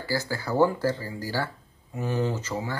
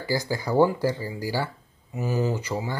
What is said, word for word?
que este jabón te rendirá mucho más.